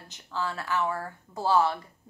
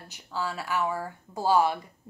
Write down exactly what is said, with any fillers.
on our blog